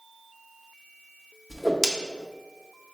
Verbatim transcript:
(no speech)